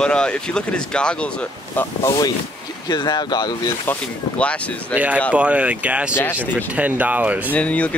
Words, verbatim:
But uh, if you look at his goggles, uh, uh, oh wait, he doesn't have goggles, he has fucking glasses. That yeah, I bought it at a gas, gas station, station for ten dollars. And then you look at